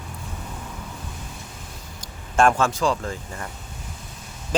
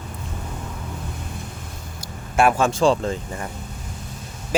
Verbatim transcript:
ตามความชอบเลยนะครับ